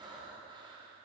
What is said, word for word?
(no speech)